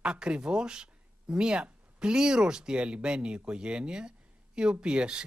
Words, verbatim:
ακριβώς μία πλήρως διαλυμένη οικογένεια, η οποία